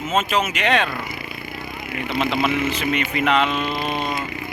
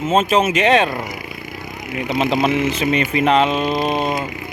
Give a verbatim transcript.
Moncong J R. Ini teman-teman semifinal